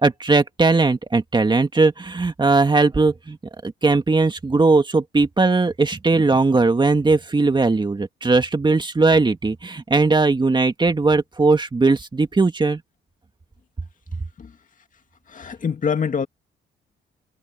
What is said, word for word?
attract talent, and talent uh, help uh, campaigns grow, so people stay longer when they feel valued. Trust builds loyalty, and a united workforce builds the future. Employment